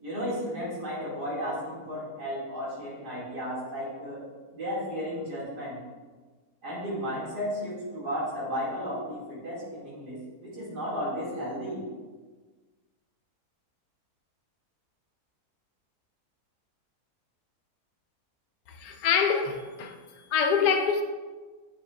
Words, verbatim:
You know, students might avoid asking for help or sharing ideas like uh, they are fearing judgment, and the mindset shifts towards survival of the fittest in English, which is not always healthy. And I would like to